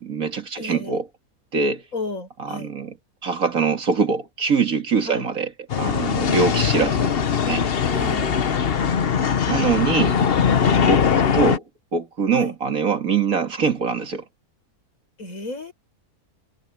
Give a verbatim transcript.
めちゃくちゃ健ええ。康。で、おお、はい。あの、母方の祖父母、きゅうじゅうきゅうさいはい。まで、あの、病気知らずね。なのに、僕と僕のはい。姉はみんな不健康なんですよ。ええ？